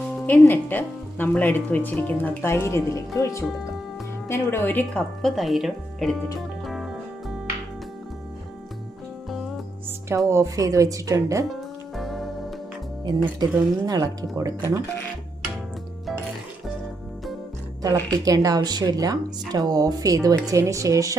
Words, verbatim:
എന്നിട്ട് നമ്മൾ എടുത്തു വെച്ചിരിക്കുന്ന തൈര് ഇതിലേക്ക് ഒഴിച്ചു കൊടുക്കാം. ഞാനിവിടെ ഒരു കപ്പ് തൈര് എടുത്തിട്ടുണ്ട്. സ്റ്റൗ ഓഫ് ചെയ്ത് വെച്ചിട്ടുണ്ട്. എന്നിട്ട് ഇതൊന്ന് ഇളക്കി കൊടുക്കണം. തിളപ്പിക്കേണ്ട ആവശ്യമില്ല. സ്റ്റൗ ഓഫ് ചെയ്ത് വെച്ചതിന് ശേഷം